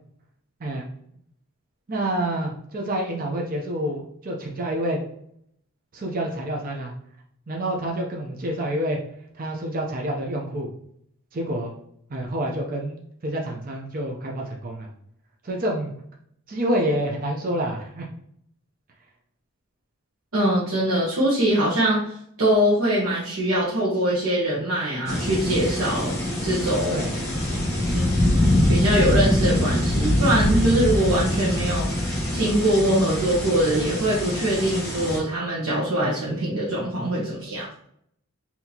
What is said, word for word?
哎，那就在研讨会结束，就请教一位塑胶的材料商啊，然后他就跟我们介绍一位他塑胶材料的用户，结果，呃，后来就跟这家厂商就开发成功了，所以这种机会也很难说啦。嗯，真的，初期好像都会蛮需要透过一些人脉啊，去介绍这种对，比较有认识的关系，不然就是如果完全没有听过或合作过的，也会不确定说他们交出来成品的状况会怎么样。